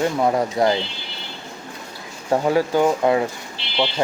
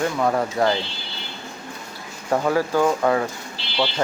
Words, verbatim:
মারা যায়, তাহলে তো আর কথা